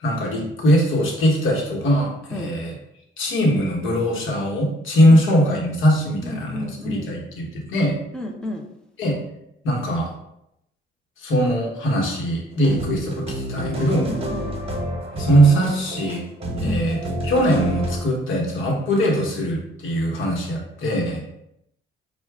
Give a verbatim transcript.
なんかリクエストをしてきた人が、うん、えー、チームのブローシャーを、チーム紹介の冊子みたいなのを作りたいって言ってて、うんうん、で、なんか、その話でリクエストが来てたんやけど、その冊子、えーと、去年も作ったやつをアップデートするっていう話やって、